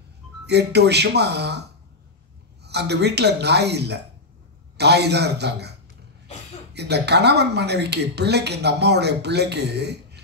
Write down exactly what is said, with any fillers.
எட்டு வருஷமாக அந்த வீட்டில் நாய் இல்லை, தாய் தான் இருந்தாங்க. இந்த கணவன் மனைவிக்கு பிள்ளைக்கு இந்த அம்மாவுடைய பிள்ளைக்கு